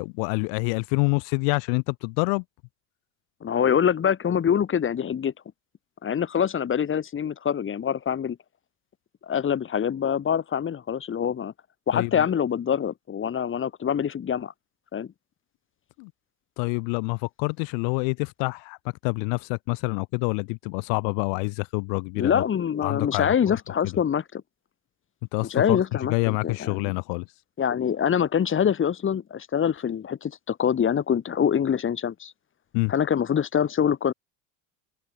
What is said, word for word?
وقال هي ألفين ونص دي عشان انت بتتدرب. ما هو يقول لك بقى هم بيقولوا كده يعني، دي حجتهم. مع ان خلاص انا بقالي ثلاث سنين متخرج يعني، بعرف اعمل اغلب الحاجات بقى بعرف اعملها خلاص، اللي هو ما... وحتى يا طيب عم لو بتدرب، وانا وانا كنت بعمل ايه في الجامعه؟ فاهم. طيب لا ما فكرتش اللي هو ايه تفتح مكتب لنفسك مثلا او كده، ولا دي بتبقى صعبة بقى وعايزة خبرة كبيرة لا، قوي ما عندك مش عايز علاقات افتح اصلا وكده؟ مكتب. انت مش اصلا عايز خالص افتح مش جاية مكتب معاك يعني. الشغلانة خالص. يعني انا ما كانش هدفي اصلا اشتغل في حته التقاضي، انا كنت حقوق انجلش عين شمس. امم. فانا كان المفروض اشتغل شغل